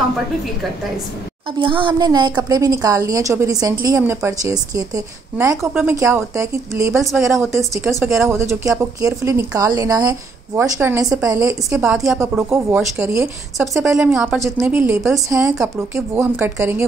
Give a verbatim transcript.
Comfort भी feel करता है इसमें। अब यहाँ हमने नए कपड़े भी निकाल लिए जो भी रिसेंटली हमने परचेज़ किए थे। नए कपड़ों में क्या होता है कि लेबल्स वगैरह होते हैं, स्टिकर्स वगैरह होते हैं, जो कि आपको केयरफुली निकाल लेना है वॉश करने से पहले। इसके बाद ही आप कपड़ों को वॉश करिए। सबसे पहले हम यहाँ पर जितने भी लेबल्स हैं कपड़ों के वो हम कट करेंगे।